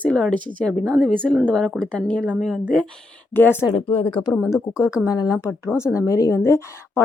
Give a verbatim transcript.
Whistle அடிச்சிச்சு அப்படின்னா அந்த விசிலேருந்து வரக்கூடிய தண்ணி எல்லாமே வந்து கேஸ் அடுப்பு அதுக்கப்புறம் வந்து குக்கருக்கு மேலெலாம் பட்டுரும். ஸோ இந்தமாரி வந்து